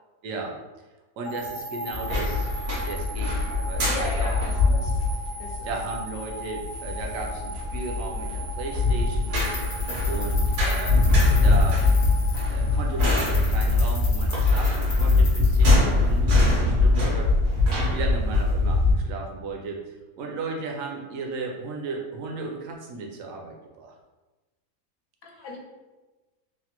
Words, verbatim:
Ja. Und das ist genau das das Gegenteil. Da haben Leute äh, da gab's 'n Spielraum mit der Playstation und, äh, da, äh, konnte man so 'n kleinen Raum, wo man schlafen konnte für zehn Minuten, Stunde, wie lange man auch immer schlafen wollte. Und Leute haben ihre Hunde Hunde und Katzen mit zur Arbeit gebracht.